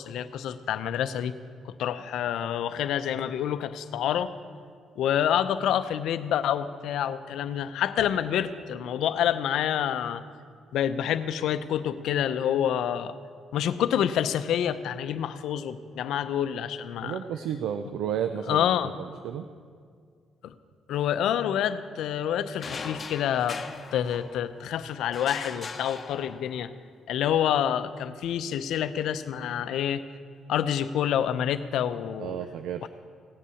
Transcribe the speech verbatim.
اللي هي القصص بتاع المدرسة دي، كنت أروح آه، واخدها زي ما بيقولوا كانت استعارة، وأقعد أقرأها في البيت بقى وبتاع والكلام ده. حتى لما كبرت الموضوع قلب معايا، بقيت بحب شوية كتب كده، اللي هو مش الكتب الفلسفية بتاع نجيب محفوظ والجماعة دول، عشان حاجات ما بسيطة وروايات مثلا اه مش كده؟ روايات اه روايات روايات في الخفيف كده، ت- ت- تخفف على الواحد وبتاع وتطر الدنيا. اللي هو كان في سلسلة كده اسمها ايه، أرض زيكولا وأماريتا و... اه فاكر.